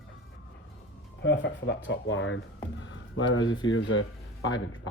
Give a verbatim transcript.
Perfect for that top line. Whereas if you use a five inch